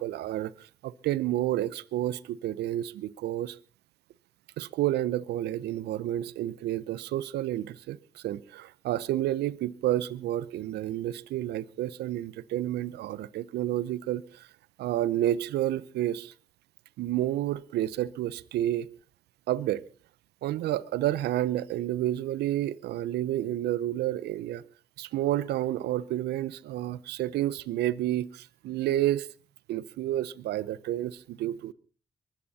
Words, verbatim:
People are often more exposed to tenants because school and the college environments increase the social interaction. Uh, similarly, people work in the industry like fashion, entertainment, or technological uh, natural face more pressure to stay updated. On the other hand, individually uh, living in the rural area, small town or province uh, settings may be less influenced by the trends due to